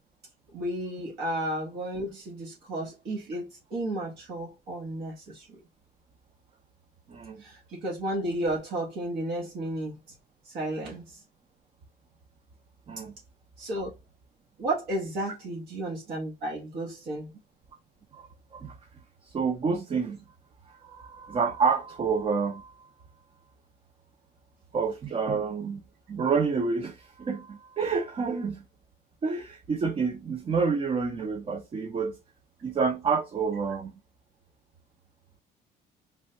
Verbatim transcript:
We are going to discuss if it's immature or necessary. Mm. Because one day you're talking, the next minute, silence. Mm. So, what exactly do you understand by ghosting? So ghosting is an act of um, of um, running away. It's okay. It's not really running away per se, but it's an act of um,